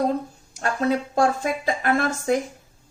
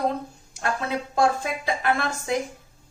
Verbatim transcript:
अपने परफेक्ट अनारसे